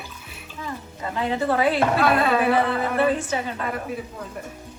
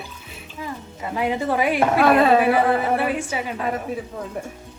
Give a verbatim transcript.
കാരണം അതിനകത്ത് കുറെ വേസ്റ്റ് ആക്കണ്ട.